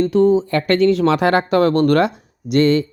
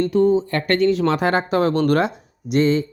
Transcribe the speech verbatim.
কিন্তু একটা জিনিস মাথায় রাখতে হবে বন্ধুরা, যে